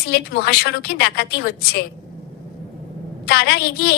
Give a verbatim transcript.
সিলেট মহাসড়কে ডাকাতি হচ্ছে। তারা এগিয়ে